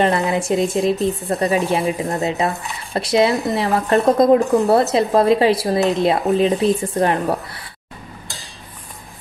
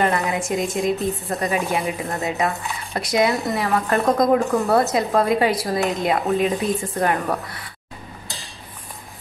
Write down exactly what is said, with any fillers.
അങ്ങനെ ചെറിയ ചെറിയ പീസസ് ഒക്കെ കടിക്കാൻ കിട്ടുന്നത് കേട്ടോ. പക്ഷേ മക്കൾക്കൊക്കെ കൊടുക്കുമ്പോൾ ചിലപ്പോൾ അവർ കഴിച്ചൊന്നും വരില്ല ഉള്ളിയുടെ പീസസ് കാണുമ്പോൾ.